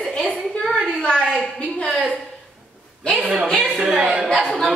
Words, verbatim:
Insecurity, like, because it's Instagram. That's what I'm